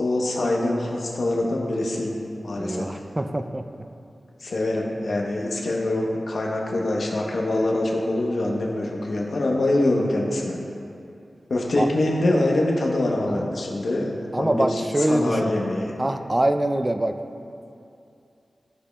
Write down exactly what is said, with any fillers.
O saydığın hastalardan birisi maalesef. Severim yani İskenderun kaynaklı da işte akrabalarla çok olunca annem de çok iyi yapar ama bayılıyorum kendisine. Köfte A- ekmeğinde ayrı bir tadı var ama bende şimdi. Ama Tam bak bir şöyle sanayi düşün. yemeği. Ah aynen öyle bak.